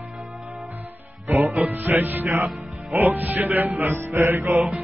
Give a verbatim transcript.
Bo od września, od siedemnastego